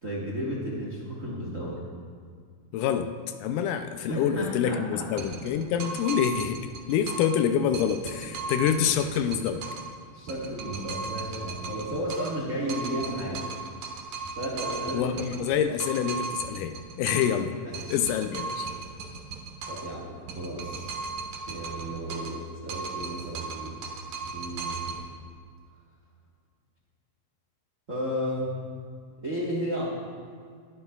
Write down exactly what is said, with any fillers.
تجربة إن أنتِ شكوك المزدوجة. غلط، أمّا أنا في الأول قُلت لك المزدوج، أنت بتقول إيه؟ ليه اخترت الإجابة الغلط؟ تجربة الشَق المزدوج. الشَق المزدوج ماشي خلاص، هو السؤال مش جاي بيجيب حاجة. فأنت أسئلتك و زي الأسئلة اللي أنت بتسألها لي. يالّا ماشي. اسألني يا باشا. طب يا عم خلاص، يعني لو أسألك إيه مثلًا؟ إمم. آآ إيه هي